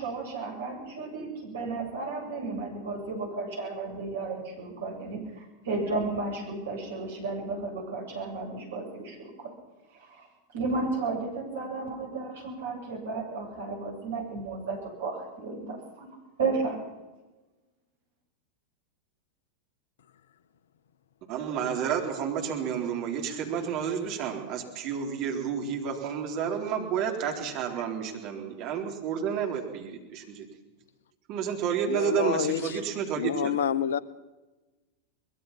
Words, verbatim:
شما شهروندی شدی که به نظرم نمیومدی بازی با کار شهروندی یارت شروع کنی، یعنی پدرامو مشکوک داشته باشی ولی بخوای با کار شهروندیش بازی رو شروع کنی. دیگه من تارگتت زدم آقای درخشانفر که بعد آخر بازی نگی موزت و باختی و این داستانا. بفرمایید. من معذرت میخوام بچه‌ها میام رو ما یه چی خدمتتون حاضر بشم. از پی او وی روحی و خانم زهرا من باید قطعی شهروند میشدم دیگه. الان خورده نباید بگیرید بهشون جدی. چون مثلا تارگت نزدم مسیر تارگتشون رو تارگت کردم.